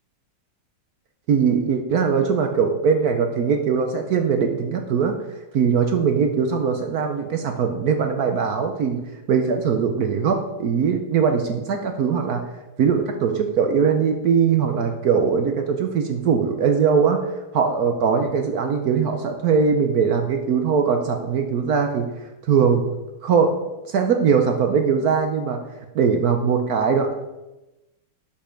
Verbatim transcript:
thì thì ra nói chung là kiểu bên ngành nó thì nghiên cứu nó sẽ thiên về định tính các thứ á. Thì nói chung mình nghiên cứu xong nó sẽ ra những cái sản phẩm liên quan đến bài báo thì mình sẽ sử dụng để góp ý liên quan đến chính sách các thứ, hoặc là ví dụ các tổ chức kiểu u en đê pê hoặc là kiểu những cái tổ chức phi chính phủ en giê ô á, họ ờ, có những cái dự án nghiên cứu thì họ sẽ thuê mình để làm nghiên cứu thôi. Còn sản phẩm nghiên cứu ra thì thường không, sẽ rất nhiều sản phẩm nghiên cứu ra, nhưng mà để mà một cái